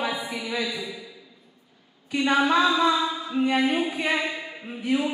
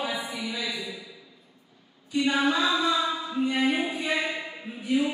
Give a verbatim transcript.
maskini wetu. Kina mama mnyanyuke, mjiunge